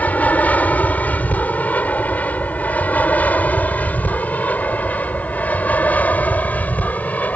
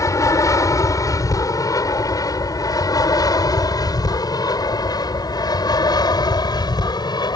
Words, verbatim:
(no speech)